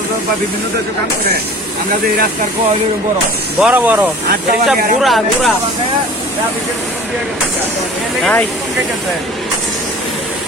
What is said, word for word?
বা বিভিন্ন দেশে কাম করে আমরা যে রাস্তার বড় বড় বড় সব গুড়া গুড়া